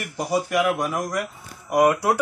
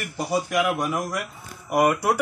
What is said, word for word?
बहुत प्यारा बना हुआ है और टोटल